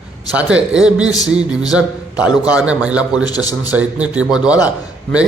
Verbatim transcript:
સાથે એ B C division તાલુકા અને મહિલા પોલીસ સ્ટેશન સહિતની ટીમો દ્વારા